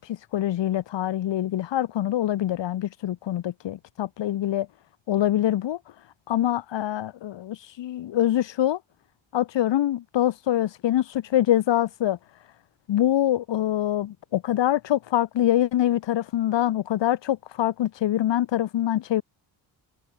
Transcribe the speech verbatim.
psikolojiyle, tarihle ilgili her konuda olabilir. Yani bir sürü konudaki kitapla ilgili olabilir bu. Ama e, özü şu, atıyorum Dostoyevski'nin Suç ve Cezası. Bu e, o kadar çok farklı yayın evi tarafından, o kadar çok farklı çevirmen tarafından